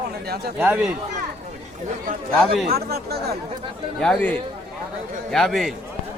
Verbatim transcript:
యాభై యాభై యాభై యాభై